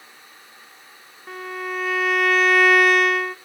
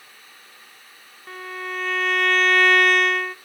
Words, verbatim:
(no speech)